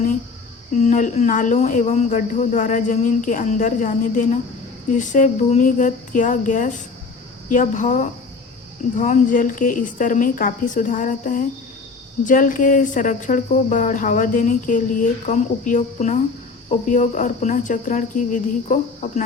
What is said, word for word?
नालों एवं गड्ढों द्वारा जमीन के अंदर जाने देना, जिससे भूमिगत या गैस या भौम भौम जल के स्तर में काफ़ी सुधार आता है। जल के संरक्षण को बढ़ावा देने के लिए कम उपयोग, पुनः उपयोग और पुनः चक्रण की विधि को अपना